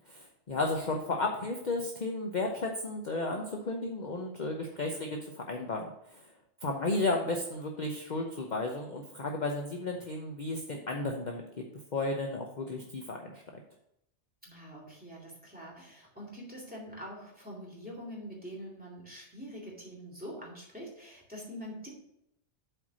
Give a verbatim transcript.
Ja, also schon vorab hilft es, Themen wertschätzend äh, anzukündigen und äh, Gesprächsregeln zu vereinbaren. Vermeide am besten wirklich Schuldzuweisungen und frage bei sensiblen Themen, wie es den anderen damit geht, bevor ihr dann auch wirklich tiefer einsteigt. Ah, okay, alles klar. Und gibt es denn auch Formulierungen, mit denen man schwierige Themen so anspricht, dass niemand